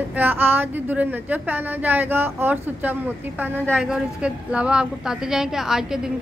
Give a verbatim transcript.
आज दुर्रे नजफ पहना जाएगा और सुच्चा मोती पहना जाएगा। और इसके अलावा आपको बताते जाएं कि आज के दिन